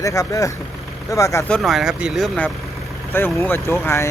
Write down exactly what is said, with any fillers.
นะครับเด้อด้วยอากาศสดหน่อยนะครับที่ลืมนะครับใส่หูกับโจ๊กให้